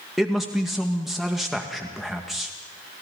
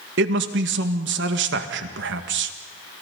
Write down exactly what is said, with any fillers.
It must be some satisfaction, perhaps.